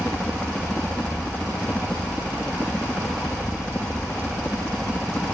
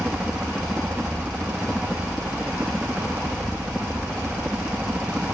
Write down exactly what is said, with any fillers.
(no speech)